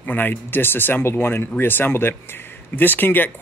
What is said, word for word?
when I disassembled one and reassembled it. This can get